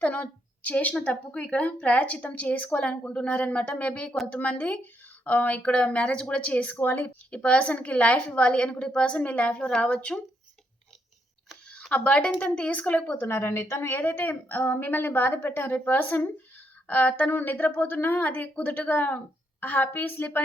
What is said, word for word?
తను చేసిన తప్పుకు ఇక్కడ ప్రాయశ్చిత్తం చేసుకోవాలనుకుంటున్నారనమాట. మేబీ కొంతమంది ఇక్కడ మ్యారేజ్ కూడా చేసుకోవాలి, ఈ పర్సన్కి లైఫ్ ఇవ్వాలి అనుకుంటే ఈ పర్సన్ మీ లైఫ్లో రావచ్చు. ఆ బర్డెన్ తను తీసుకోలేకపోతున్నారండి. తను ఏదైతే మిమ్మల్ని బాధ పెట్టారో ఈ పర్సన్ తను నిద్రపోతున్నా అది కుదుటగా హ్యాపీ స్లీప్